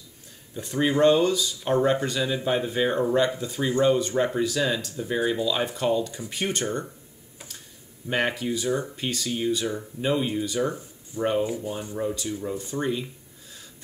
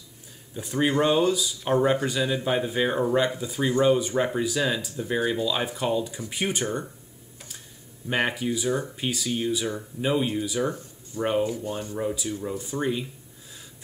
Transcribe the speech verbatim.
The three rows are represented by the var or rep the three rows represent the variable I've called computer, Mac user, P C user, no user, row one, row two, row three.